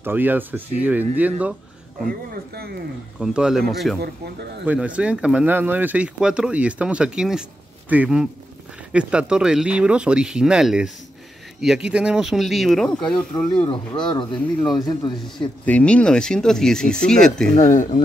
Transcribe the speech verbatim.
Todavía se sigue vendiendo con, están con toda la emoción. Bueno, estoy en Camaná nueve seis cuatro y estamos aquí en este, esta torre de libros originales. Y aquí tenemos un libro. Acá hay otro libro raro de mil novecientos diecisiete. De mil novecientos diecisiete. Es una, una, una